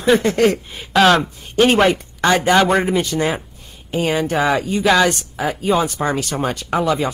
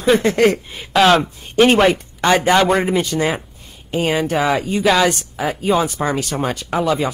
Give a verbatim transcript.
um, anyway, I, I wanted to mention that. And uh, you guys, uh, y'all inspire me so much. I love y'all.